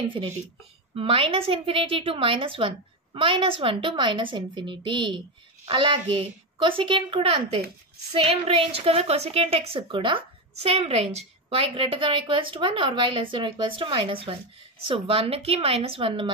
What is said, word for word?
infinity. Minus infinity to minus one. Minus one to minus infinity. అలాగే cosecant కూడా అంతే. Same range కదా cosecant x కూడా. Same range. Y greater than or equals to one or y less than or equals to minus one. So one ki minus one